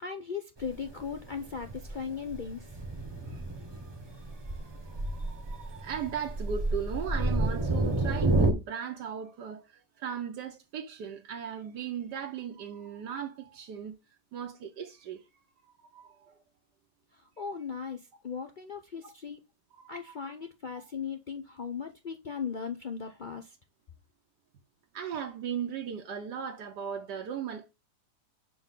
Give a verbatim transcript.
And he's pretty good and satisfying endings. And that's good to know. I am also trying to branch out uh, from just fiction. I have been dabbling in non-fiction, mostly history. Oh, nice. What kind of history? I find it fascinating how much we can learn from the past. I have been reading a lot about the Roman